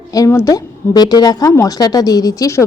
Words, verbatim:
এর মধ্যে বেটে রাখা মশলাটা দিয়ে দিচ্ছি।